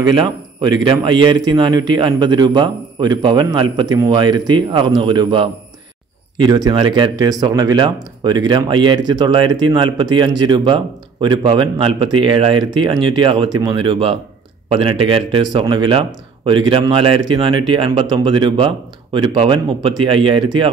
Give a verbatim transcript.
വില ഒരു ഗ്രാം അയ്യായിരത്തി നാനൂറ്റി അൻപത് രൂപ, ഒരു പവൻ നാൽപ്പത്തി മൂവായിരത്തി അറുന്നൂറ് രൂപ. ഇരുപത്തിനാല് ക്യാരറ്റ് സ്വർണ്ണവില ഒരു ഗ്രാം അയ്യായിരത്തി തൊള്ളായിരത്തി നാൽപ്പത്തി അഞ്ച് രൂപ, ഒരു പവൻ നാൽപ്പത്തി ഏഴായിരത്തി അഞ്ഞൂറ്റി അറുപത്തി മൂന്ന് രൂപ. പതിനെട്ട് ക്യാരറ്റ് സ്വർണ്ണവില ഒരു ഗ്രാം നാലായിരത്തി നാനൂറ്റി അൻപത്തൊമ്പത് രൂപ, ഒരു പവൻ മുപ്പത്തി അയ്യായിരത്തി